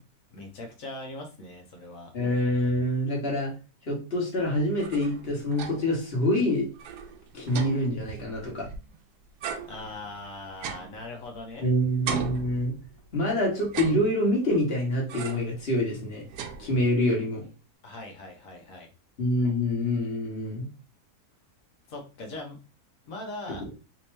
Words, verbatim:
めちゃくちゃありますね、それは。うーん、だから、ひょっとしたら初めて行ったその土地がすごい気に入るんじゃないかなとか。あー、なるほどうーね。ん、まだちょっといろいろ見てみたいなっていう思いが強いですね。決めるよりも。はいはいはいはい。うんうんうんそっか、じゃあ、まだ